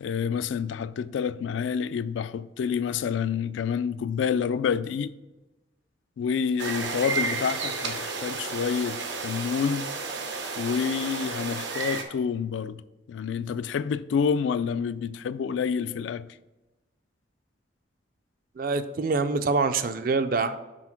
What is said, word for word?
آه، مثلا انت حطيت ثلاث معالق، يبقى حط لي مثلا كمان كوبايه الا ربع دقيق. والتوابل بتاعتك هتحتاج شويه كمون، وهنحتاج توم برضو. يعني انت بتحب التوم ولا بتحبه قليل في الاكل؟ لا، التوم يا عم طبعا شغال ده.